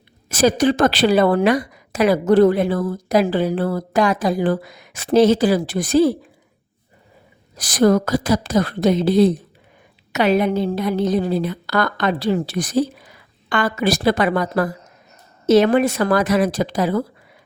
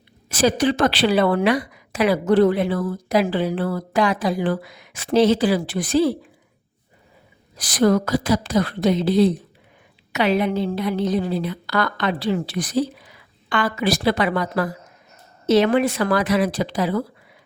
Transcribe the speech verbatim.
శత్రుపక్షంలో ఉన్న తన గురువులను, తండ్రులను, తాతలను, స్నేహితులను చూసి శోకతప్త హృదయుడి కళ్ళ నిండా నీళ్ళు నిండిన ఆ అర్జునుని చూసి ఆ కృష్ణ పరమాత్మ ఏమని సమాధానం చెప్తారో